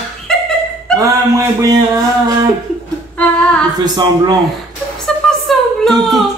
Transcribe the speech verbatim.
Ah, moins bien. Ah. Il fait semblant. C'est pas semblant. Tout, tout.